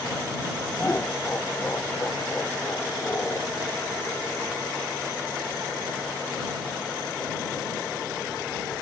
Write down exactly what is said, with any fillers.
(no speech)